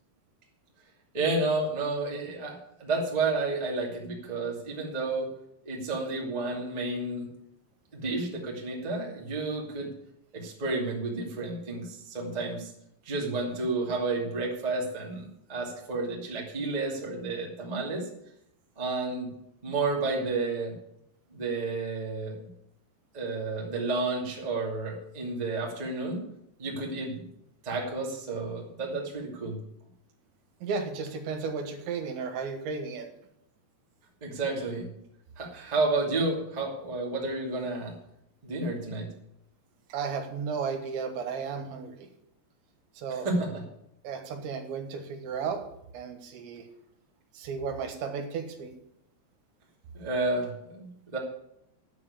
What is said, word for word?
Yeah, no, no. It, I, that's why I, I like it because even though it's only one main dish, the cochinita, you could experiment with different things. Sometimes just want to have a breakfast and ask for the chilaquiles or the tamales, and more by the the uh, the lunch or in the afternoon, you could eat tacos. So that, that's really cool. Yeah, it just depends on what you're craving or how you're craving it. Exactly. H- how about you? How uh, what are you gonna dinner tonight? I have no idea, but I am hungry. So that's something I'm going to figure out and see see where my stomach takes me. uh, that